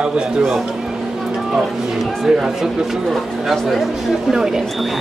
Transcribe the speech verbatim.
I was through. Oh, yeah, I took the tour. That's it. No, we didn't. Okay.